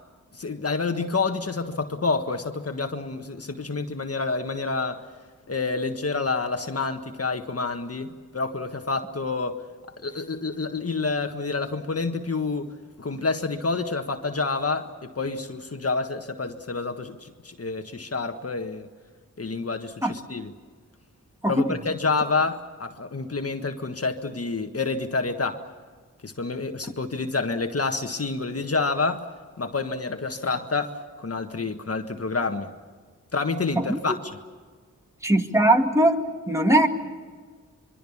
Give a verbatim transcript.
se, a livello di codice è stato fatto poco, è stato cambiato un, semplicemente in maniera, in maniera eh, leggera la, la semantica, i comandi, però quello che ha fatto il, il, come dire, la componente più complessa di codice l'ha fatta Java, e poi su, su Java si è, si è basato C Sharp e, e i linguaggi successivi. Proprio perché Java implementa il concetto di ereditarietà, che si può utilizzare nelle classi singole di Java, ma poi in maniera più astratta con altri, con altri programmi, tramite l'interfaccia. C Sharp non è